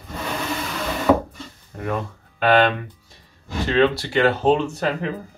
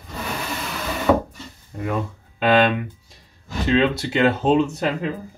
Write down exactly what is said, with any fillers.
There we go. Um, so you're able to get a hold of the sandpaper